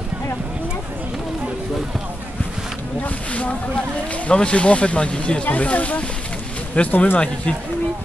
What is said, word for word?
Non mais c'est bon en fait Marie-Kiki, laisse tomber. Laisse tomber Marie-Kiki.